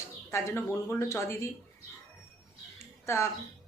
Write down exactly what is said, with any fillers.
তার জন্য বোন বললো চ দিদি। তা